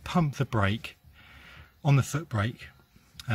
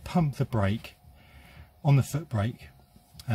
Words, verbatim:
pump the brake on the foot brake